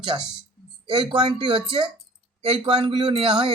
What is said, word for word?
পঞ্চাশ এই কয়েনটি হচ্ছে এই কয়েনগুলিও নেওয়া হয়।